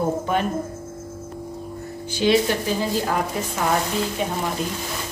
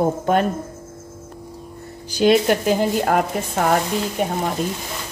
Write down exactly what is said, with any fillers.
open share करते हैं जी आपके साथ भी कि हमारी